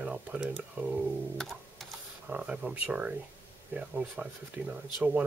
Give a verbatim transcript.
and I'll put in oh five, I'm sorry, yeah, oh five fifty-nine. So one